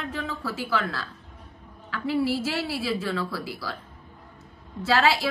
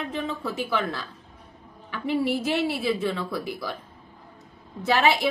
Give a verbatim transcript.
জন্য ক্ষতিকর না, আপনি নিজেই নিজের জন্য ক্ষতিকর। যারা